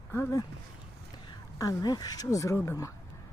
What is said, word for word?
Але, але що зробимо?